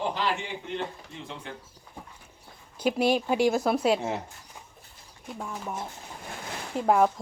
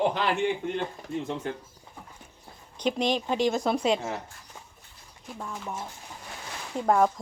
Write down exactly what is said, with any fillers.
โอ้ห้าที่พอดีเลยที่ผสมเสร็จคลิปนี้พอดีผสมเสร็จพี่บ่าวบอกพี่บ่าว